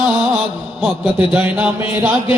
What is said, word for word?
মক্কাতে যায় না মেরাগে